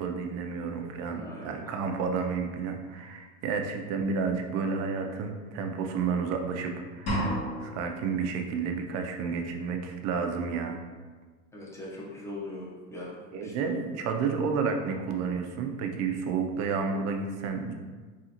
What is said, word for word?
dinlemiyorum falan. Yani kamp adamıyım falan. Gerçekten birazcık böyle hayatın temposundan uzaklaşıp sakin bir şekilde birkaç gün geçirmek lazım ya. Evet ya, çok güzel oluyor. Yani Evde çadır olarak ne kullanıyorsun? Peki soğukta, yağmurda gitsen